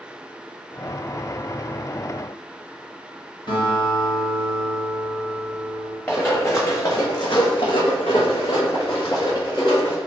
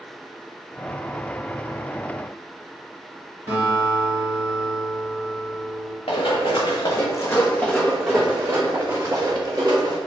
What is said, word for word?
(no speech)